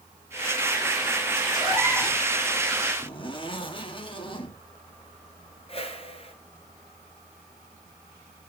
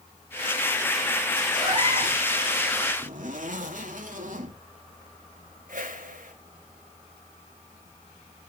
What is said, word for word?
(no speech)